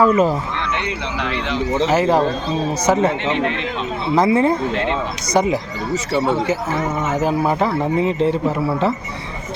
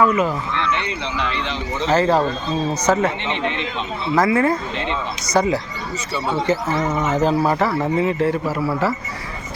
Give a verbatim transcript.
ఆవులు ఐదు ఆవులు సర్లే. నందిని సర్లే ఓకే. అదే అనమాట నందిని డైరీ ఫార్మ్ అంట.